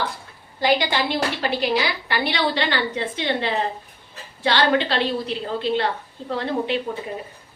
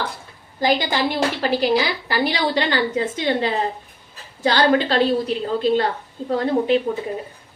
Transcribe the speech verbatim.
லைட்டாக தண்ணி ஊற்றி பண்ணிக்கோங்க. தண்ணிலாம் ஊற்றல, நான் ஜஸ்ட்டு அந்த ஜாரை மட்டும் கழுவி ஊற்றிருக்கேன். ஓகேங்களா? இப்போ வந்து முட்டையை போட்டுக்கோங்க.